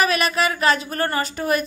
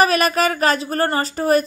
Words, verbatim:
সব এলাকার গাছগুলো নষ্ট হয়েছে।